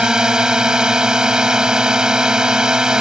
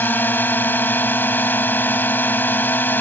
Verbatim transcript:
(no speech)